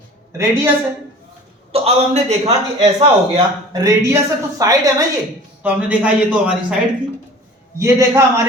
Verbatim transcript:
Radius है। तो अब हमने देखा कि ऐसा हो गया, रेडियस है तो साइड है ना ये, तो हमने देखा ये तो हमारी साइड थी, ये देखा हमारे